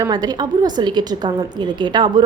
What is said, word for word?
மாதிரி அபூர்வா சொல்லிக்கிட்டு இருக்காங்க. இதை கேட்டால் அபூர்வா